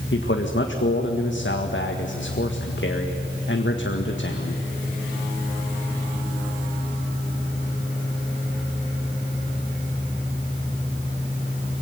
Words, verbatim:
He put as much gold into his saddlebag as his horse could carry and returned to town.